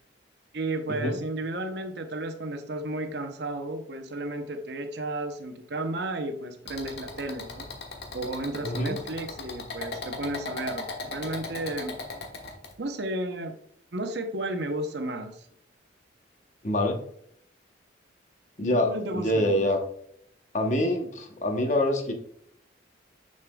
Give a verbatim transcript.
Y pues Ujú. individualmente, tal vez cuando estás muy cansado, pues solamente te echas en tu cama y pues prendes la tele, ¿no? O entras a Ujú. Netflix y pues te pones a ver. Realmente, no sé, no sé cuál me gusta más. Vale. Ya, ¿Cuál te ya, gusta ya, ya. más? A mí, pf, a mí la verdad es que